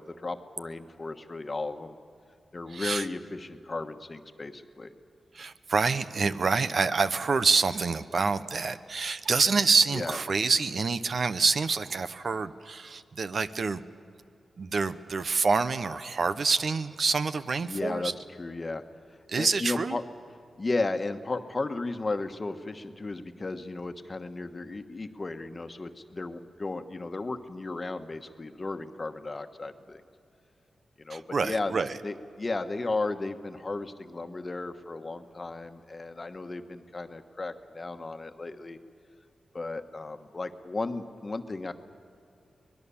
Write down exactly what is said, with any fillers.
the tropical rainforests, really all of them. They're very efficient carbon sinks, basically. Right, it, right. I, I've heard something about that. Doesn't it seem Yeah. crazy anytime? It seems like I've heard that like they're they're they're farming or harvesting some of the Yeah, rainforest. that's true. Yeah, and Is it you know, true? part, yeah, and part part of the reason why they're so efficient too is because you know it's kind of near their e- equator. You know, so it's they're going. You know, they're working year round, basically absorbing carbon dioxide and things. You know, but Right, yeah, they, right. they yeah they are. They've been harvesting lumber there for a long time, and I know they've been kind of cracking down on it lately. But um, like one one thing I